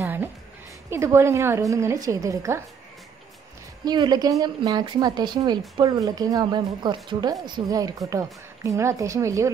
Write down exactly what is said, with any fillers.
ആണ്. ഇതുപോലെ ഇങ്ങനെ ഓരോന്നും ഇങ്ങനെ ചെയ്തെടുക്കുക. ഇനി ഉരുളക്കിഴങ്ങ് മാക്സിമം അത്യാവശ്യം വലിപ്പമുള്ള ഉരുളക്കിഴങ്ങ് ആകുമ്പോൾ നമുക്ക് കുറച്ചുകൂടെ സുഖമായിരിക്കും കേട്ടോ. നിങ്ങൾ അത്യാവശ്യം വലിയ